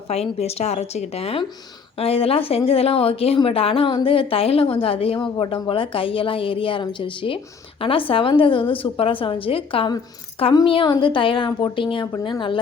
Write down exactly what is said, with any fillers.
Fine பேஸ்ட்டாக அரைச்சிக்கிட்டேன். இதெல்லாம் செஞ்சதெல்லாம் ஓகே. பட் ஆனால் வந்து தைலம் கொஞ்சம் அதிகமாக போட்டோம் போல், கையெல்லாம் எரிய ஆரம்பிச்சிருச்சு. ஆனால் செவந்தது வந்து சூப்பராக செவஞ்சு. கம் கம்மியாக வந்து தைலம் போட்டிங்க அப்படின்னா நல்லா